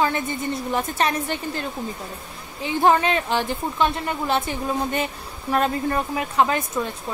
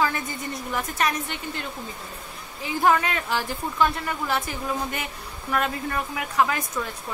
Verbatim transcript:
ধরনের যে জিনিসগুলো আছে চাইনিজরা কিন্তু এরকমই করে। এই ধরনের যে ফুড কন্টেনারগুলো আছে এগুলোর মধ্যে ওনারা বিভিন্ন রকমের খাবার স্টোরেজ করে।